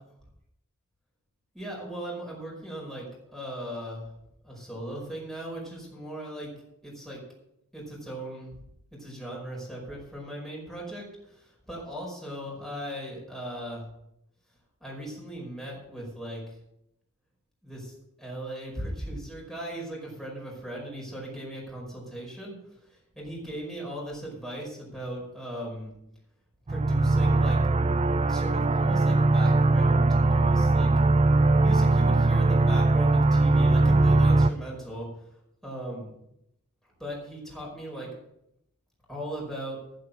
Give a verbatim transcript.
Yeah, well, I'm I'm working on like uh, a solo thing now, which is more like it's like it's its own it's a genre separate from my main project. But also, I uh, I recently met with like this L A producer guy. He's like a friend of a friend, and he sort of gave me a consultation, and he gave me all this advice about um, producing like sort of almost like background, almost like music you would hear in the background of T V, like completely instrumental. Um, but he taught me like all about